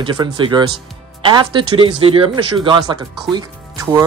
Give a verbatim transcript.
different figures. After today's video, I'm going to show you guys like a quick tour